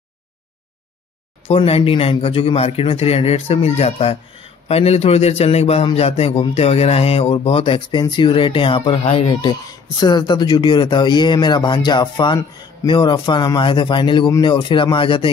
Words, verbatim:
Four ninety nine का, जो कि मार्केट में थ्री हंड्रेड से मिल जाता है। फाइनली थोड़ी देर चलने के बाद हम जाते हैं, घूमते वगैरह हैं और बहुत एक्सपेंसिव रेट है यहाँ पर, हाई रेट है, इससे सस्ता तो जूडियो रहता है। ये है मेरा भांजा अफ़ान, मैं और अफ़ान हम आए थे फाइनली घूमने और फिर हम आ जाते हैं